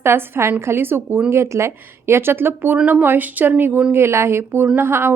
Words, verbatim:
तास फॅन खाली सुकवून घेतलाय. याच्यातलं पूर्ण मॉइश्चर निघून गेलं आहे. पूर्ण हा